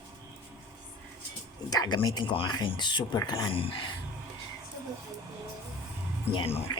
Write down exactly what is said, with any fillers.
Gagamitin ko ang aking super kalan. Yan mga